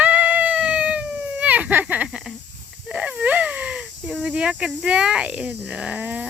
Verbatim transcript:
Ibu dia kedai.